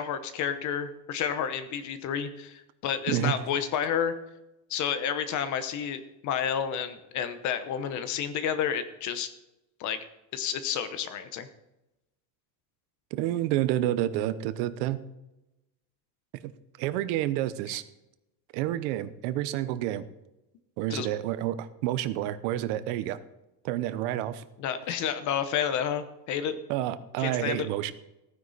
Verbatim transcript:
Shadowheart's character, or Shadowheart in B G three, but it's not voiced by her. So every time I see Mael and, and that woman in a scene together, it just, like, it's it's so disorienting. Da, da, da, da, da, da, da, da. Every game does this. Every game, every single game. Where's Does, it at? Where, where, motion blur. Where's it at? There you go. Turn that right off. Not, not, not a fan of that, huh? Hate it? Uh, Can't I stand hate it. Motion.